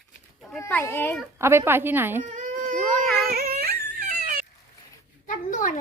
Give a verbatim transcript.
ไปปล่อยเองเอาไปปล่อยที่ไหน